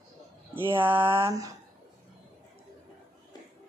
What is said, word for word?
Yan.